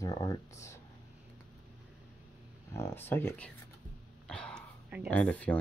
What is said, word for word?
Their arts. Uh, psychic. I guess. I had a feeling.